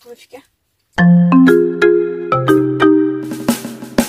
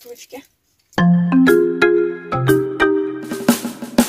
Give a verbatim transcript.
Hoş gel.